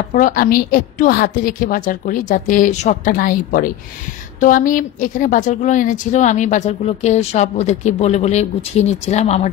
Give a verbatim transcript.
তারপর আমি একটু হাতে রেখে বাজার করি যাতে শকটা নাই পড়ে। তো আমি এখানে বাজারগুলো এনেছিল, আমি বাজারগুলোকে সব ওদেরকে বলে বলে গুছিয়ে নিচ্ছিলাম। আমার